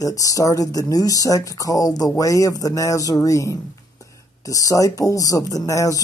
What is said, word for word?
that started the new sect called the Way of the Nazarene, disciples of the Nazarene.